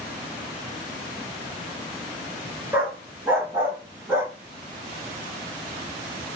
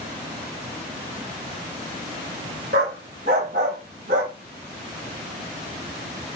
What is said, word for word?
(no speech)